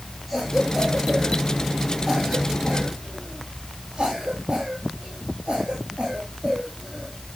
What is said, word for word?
(no speech)